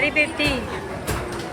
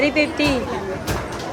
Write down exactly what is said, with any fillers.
Baby.